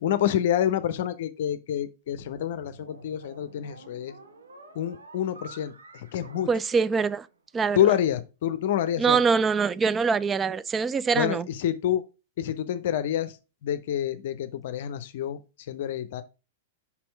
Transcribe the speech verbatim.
una posibilidad de una persona que, que, que, que se meta en una relación contigo sabiendo que tienes eso es un uno por ciento. Es que es mucho. Pues sí, es verdad. La verdad. ¿Tú lo harías? ¿Tú, tú no lo harías? No, no, no, no, yo no lo haría, la verdad. Siendo sincera, bueno, no. Y si tú, y si tú te enterarías de que, de que tu pareja nació siendo hereditaria.